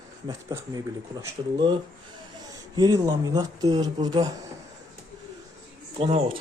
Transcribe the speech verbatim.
mətbəx mebeli quraşdırılıb. Yeri laminatdır. Burada qonaq otağı